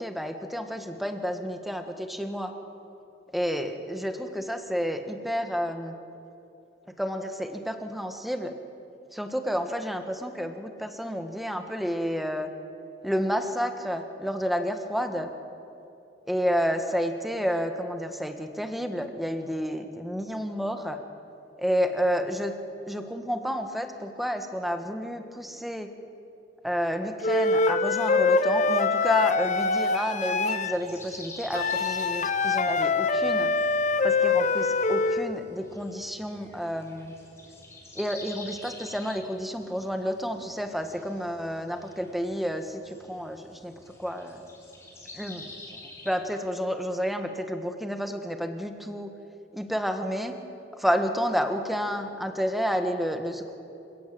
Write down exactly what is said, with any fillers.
Ok, bah écoutez, en fait, je veux pas une base militaire à côté de chez moi. Et je trouve que ça, c'est hyper, euh, comment dire, c'est hyper compréhensible. Surtout que, en fait, j'ai l'impression que beaucoup de personnes ont oublié un peu les, euh, le massacre lors de la guerre froide. Et euh, ça a été, euh, comment dire, ça a été terrible. Il y a eu des, des millions de morts. Et euh, je je comprends pas en fait pourquoi est-ce qu'on a voulu pousser euh, l'Ukraine à rejoindre l'OTAN, ou en tout cas euh, lui dire ah mais oui vous avez des possibilités, alors qu'en fait ils en avaient aucune, parce qu'ils remplissent aucune des conditions, euh, et ils remplissent pas spécialement les conditions pour rejoindre l'OTAN, tu sais, enfin c'est comme euh, n'importe quel pays, euh, si tu prends, euh, je, je n'importe quoi, euh, bah, peut-être, j'en sais rien, mais peut-être le Burkina Faso qui n'est pas du tout hyper armé. Enfin, l'OTAN n'a aucun intérêt à aller le, le secourir.